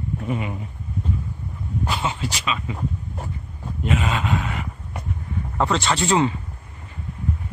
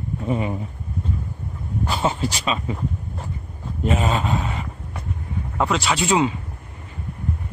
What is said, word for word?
어. 참. 야, 앞으로 자주 좀